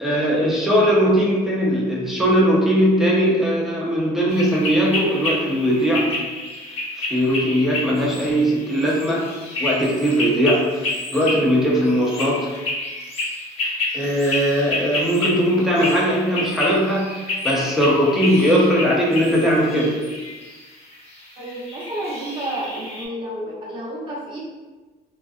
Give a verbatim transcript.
آه، الشغل الروتيني التاني الشغل الروتيني التاني آه، من ضمن سلبياته الوقت اللي بيضيع في روتينيات ملهاش أي ستين لازمة، وقت كتير بيضيع، الوقت اللي بيضيع في المواصلات. آه، ممكن تكون بتعمل حاجة أنت مش حاببها بس الروتين بيفرض عليك إن أنت تعمل كده. طيب مثلا انت يعني لو لو انت في ايد